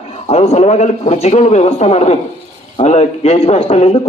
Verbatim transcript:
ಅದ್ರ ಸಲುವಾಗಿ ಅಲ್ಲಿ ಕುರ್ಚಿಗಳು ವ್ಯವಸ್ಥೆ ಮಾಡ್ಬೇಕು. ಅಲ್ಲ ಗೇಜ್ ಬಿ ಅಷ್ಟಲ್ಲಿಂದ